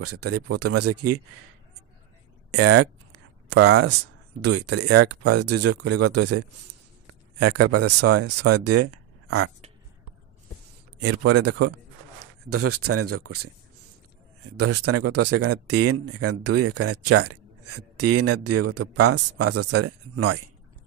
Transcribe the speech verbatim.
করছে। তাহলে প্রথমে আছে কি এক পাঁচ দুই, তাহলে এক পাঁচ দুই যোগ করলে কত হয়েছে এক আর পাঁচে ছয়, ছয় দিয়ে আট। এরপরে দেখো দশক স্থানে যোগ করছি, দশক স্থানে কত আছে এখানে তিন, এখানে দুই, এখানে চার, তিন আর দুই কত পাঁচ, পাঁচ আর চারে নয়।